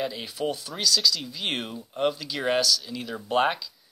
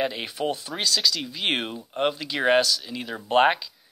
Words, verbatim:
had a full three sixty view of the Gear S in either black,